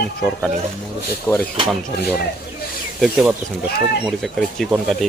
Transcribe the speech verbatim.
চরকানি, মরিচ একেবারে শুকান ঝনঝনা। দেখতে পাচ্ছেন দর্শক, মরিচ একেবারে চিকন কাটি